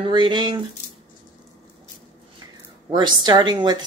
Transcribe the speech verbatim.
reading. We're starting with